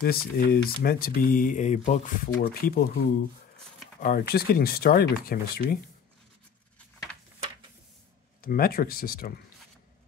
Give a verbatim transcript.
This is meant to be a book for people who are just getting started with chemistry. The metric system.